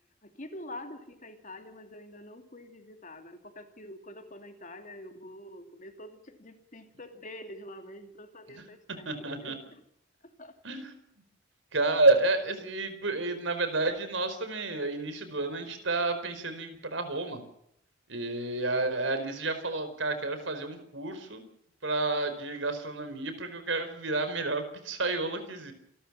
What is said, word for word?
Aqui do lado fica a Itália, mas eu ainda não fui visitar. Agora, porque que quando eu for na Itália, eu vou comer todo tipo de pizza deles lá, mas não tô sabendo da história. Cara, é, e, e, na verdade nós também, início do ano, a gente tá pensando em ir para Roma. E a, a Alice já falou, cara, quero fazer um curso pra, de gastronomia porque eu quero virar a melhor pizzaiolo que existe.